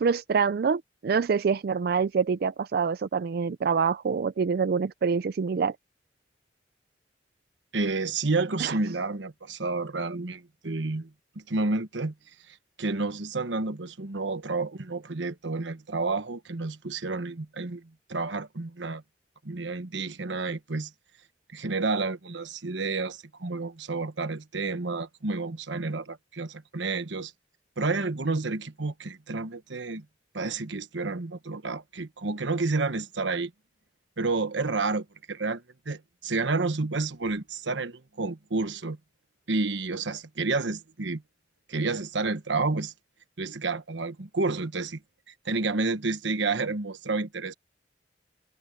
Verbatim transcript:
frustrando. No sé si es normal, si a ti te ha pasado eso también en el trabajo o tienes alguna experiencia similar. Eh, sí, algo similar me ha pasado realmente últimamente, que nos están dando pues un nuevo, tra- un nuevo proyecto en el trabajo, que nos pusieron en, en trabajar con una comunidad indígena y pues generar algunas ideas de cómo íbamos a abordar el tema, cómo íbamos a generar la confianza con ellos. Pero hay algunos del equipo que literalmente parece que estuvieran en otro lado, que como que no quisieran estar ahí, pero es raro porque realmente se ganaron su puesto por estar en un concurso. Y, o sea, si querías, es- si querías estar en el trabajo, pues tuviste que haber pasado el concurso. Entonces, sí, técnicamente tuviste que haber mostrado interés